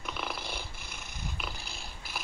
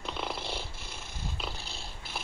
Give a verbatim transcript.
(no speech)